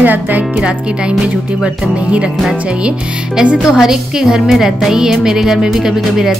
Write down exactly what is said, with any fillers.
जाता है कि रात के टाइम में झूठे बर्तन नहीं रखना चाहिए। ऐसे तो हर एक के घर में रहता ही है, मेरे घर में भी कभी कभी रहता